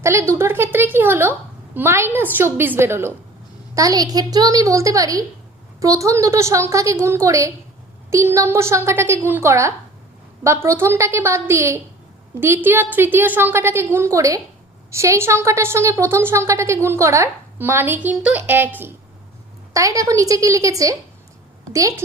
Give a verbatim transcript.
তাহলে দুটোর ক্ষেত্রে কি হলো, মাইনাস চব্বিশ বেরোলো। তাহলে এক্ষেত্রেও আমি বলতে পারি প্রথম দুটো সংখ্যাকে গুণ করে তিন নম্বর সংখ্যাটাকে গুণ করা, বা প্রথমটাকে বাদ দিয়ে দ্বিতীয় আর তৃতীয় সংখ্যাটাকে গুণ করে সেই সংখ্যাটার সঙ্গে প্রথম সংখ্যাটাকে গুণ করার মানে কিন্তু একই। তাই দেখো নিচে কি লিখেছে, দেখ